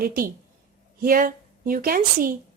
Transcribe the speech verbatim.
Here you can see